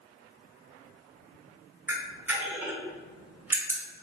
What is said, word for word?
(no speech)